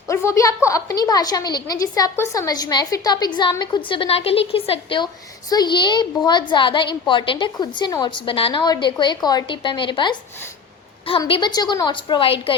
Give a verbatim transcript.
और वो भी आपको अपनी भाषा में लिखना है जिससे आपको समझ में आए, फिर तो आप एग्ज़ाम में खुद से बना के लिख ही सकते हो। सो ये बहुत ज़्यादा इम्पॉर्टेंट है खुद से नोट्स बनाना। और देखो एक और टिप है मेरे पास, हम भी बच्चों को नोट्स प्रोवाइड कर